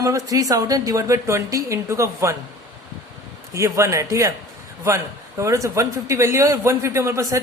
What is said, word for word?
हमारे पास three sound है divide by twenty into का वन, ये वन है, ठीक है, वन, तो हमारे पास वन फिफ्टी वैल्यू है, वन फिफ्टी हमारे पास है